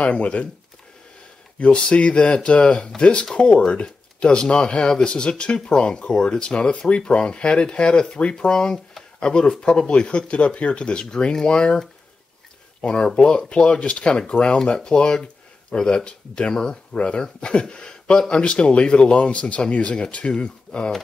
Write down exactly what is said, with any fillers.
time with it, you'll see that uh, this cord does not have, this is a two-prong cord, it's not a three-prong. Had it had a three-prong, I would have probably hooked it up here to this green wire on our plug, just to kind of ground that plug, or that dimmer, rather. But I'm just going to leave it alone since I'm using a two, uh,